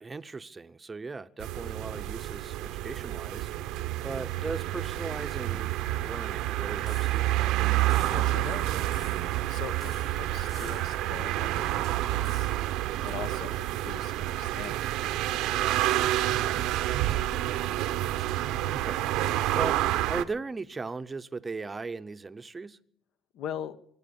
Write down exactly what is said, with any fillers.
Interesting. So yeah, definitely a lot of uses education-wise. But does personalizing learning really help students learn more Yes, it effectively? does. So it helps students learn at their own pace. It also improves understanding and making smarter choices. Okay. Well, are there any challenges with A I in these industries? Well,